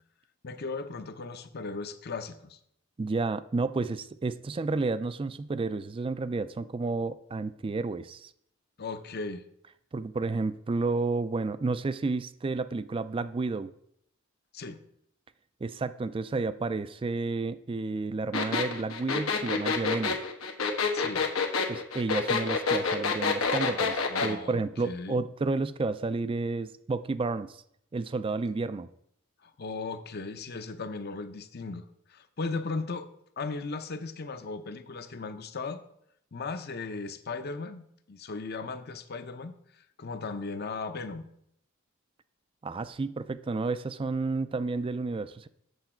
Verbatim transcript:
Me quedo de pronto con los superhéroes clásicos. Ya, no, pues es- estos en realidad no son superhéroes, estos en realidad son como antihéroes. Ok. Porque, por ejemplo, bueno, no sé si viste la película Black Widow. Sí. Exacto, entonces ahí aparece eh, la hermana de Black Widow que se llama Yelena. Sí. Entonces ella es una de las que va a salir en los Thunderbolts. Eh, por Ok. ejemplo, otro de los que va a salir es Bucky Barnes, el soldado del invierno. Ok, sí, ese también lo distingo. Pues de pronto, a mí las series que más, o películas que me han gustado, más eh, Spider-Man, y soy amante a Spider-Man, como también a Venom. Ah, sí, perfecto, ¿no? Esas son también del universo